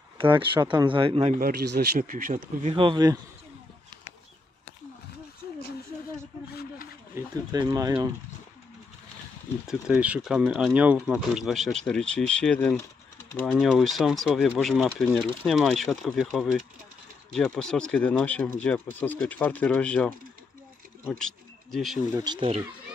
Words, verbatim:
Tak, szatan za, najbardziej zaślepił światło wiechowy. I tutaj mają... I tutaj szukamy aniołów, Mateusz dwadzieścia cztery trzydzieści jeden. Bo anioły są w Słowie Bożym, a pionierów nie ma. I świadków wiechowy, Dzieje apostolskie jeden osiem, Dzieje apostolskie czwarty rozdział od dziesięć do czterech.